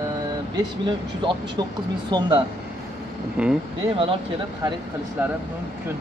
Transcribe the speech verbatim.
besh million uch yuz oltmish to'qqiz ming so'mdan bemalol kelib xarid qilishlari mumkin.